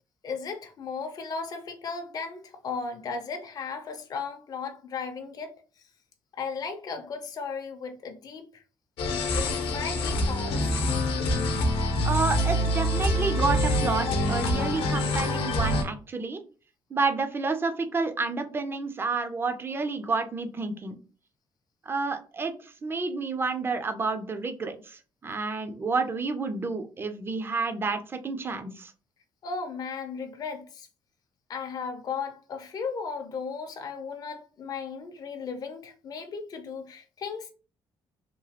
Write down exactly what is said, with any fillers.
Is it more philosophical then, or does it have a strong plot driving it? I like a good story with a deep, with my deep thoughts. Uh, it's definitely got a plot, a really compelling one actually, but the philosophical underpinnings are what really got me thinking. Uh, it's made me wonder about the regrets and what we would do if we had that second chance. Oh man, regrets. I have got a few of those I would not mind reliving, maybe to do things